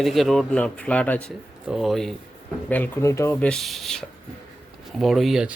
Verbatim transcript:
এদিকে রোড না ফ্ল্যাট আছে, তো ওই ব্যালকনিটাও বেশ বড়ই আছে।